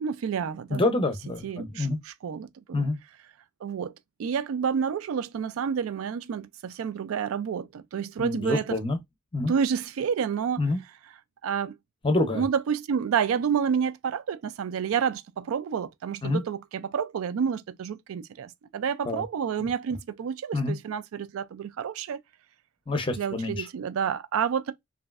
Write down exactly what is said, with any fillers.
Ну, филиала, да, в Да-да-да, да. Да, сети ш Мгм. школ это было. Мгм. Вот. И я как бы обнаружила, что на самом деле менеджмент- это совсем другая работа. То есть вроде М, бы это в безусловно. Мгм. той же сфере, но, Мгм. а, Но ну, другая. допустим, да, я думала, меня это порадует на самом деле. Я рада, что попробовала, потому что до Мгм. того, как я попробовала, я думала, что это жутко интересно. Когда я Да. попробовала, и у меня, в принципе, получилось, то есть Мгм. финансовые результаты были хорошие Но счастья для было меньше. учредителя, да. А вот